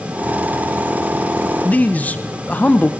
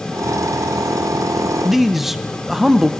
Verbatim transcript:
These humble